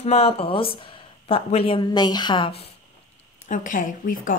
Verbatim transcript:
marbles that William may have. Okay, we've got